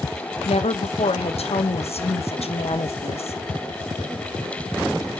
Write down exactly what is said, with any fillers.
Never before had Tony seen such a man as this.